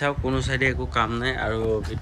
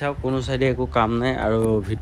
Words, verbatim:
কোনো সাইডে একো কাম নাই আৰু